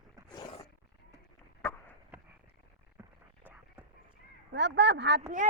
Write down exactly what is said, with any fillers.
বাবা ভাত নিয়ে